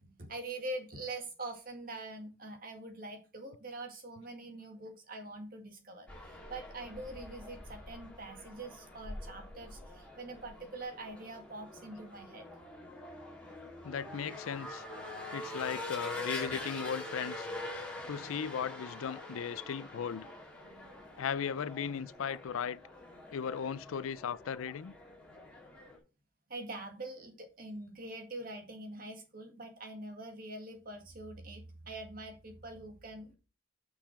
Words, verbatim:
I read it less often than uh, I would like to. There are so many new books I want to discover, but I do revisit certain passages or chapters when a particular idea pops into my head. That makes sense. It's like uh, revisiting old friends to see what wisdom they still hold. Have you ever been inspired to write your own stories after reading? I dabbled in creative writing in high school, but I never really pursued it. I admire people who can